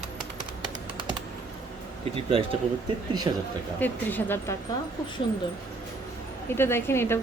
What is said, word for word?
এটি প্রাইসটা পড়বে তেত্রিশ হাজার টাকা। তেত্রিশ হাজার টাকা, খুব সুন্দর। এটা দেখেন, এটা